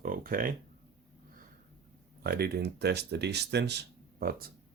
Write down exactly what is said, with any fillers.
Okay. I didn't test the distance, but